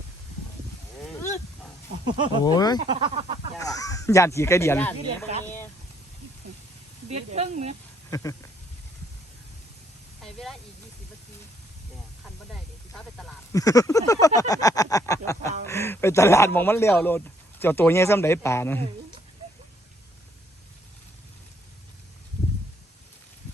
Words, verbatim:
โอ้ยญาติขี่ไก่เดียนเบียดเครื่องเนื้อใช้เวลาอีกยี่สิบนาทีคันบ่ได้เดี๋ยวจะไปตลาดไปตลาดมองมันเลี้ยวโลดเจ้าตัวเงี้ยซ้ำได้ป่านั่น